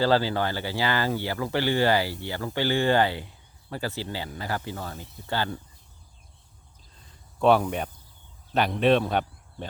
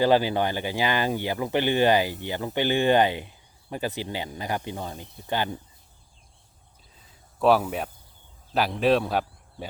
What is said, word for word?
แต่ละนิดหน่อยแล้วก็ย่างเหยียบลงไปเรื่อยเหยียบลงไปเรื่อยมันก็สิแน่นนะครับพี่น้องนี่คือการกล้องแบบดั้งเดิมครับแบบ